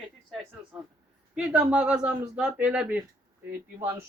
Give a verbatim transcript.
səksin santr. Bir də mağazamızda belə bir e, divan